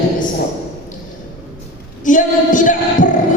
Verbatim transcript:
Isra yang tidak pernah